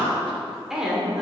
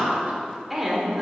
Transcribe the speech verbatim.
and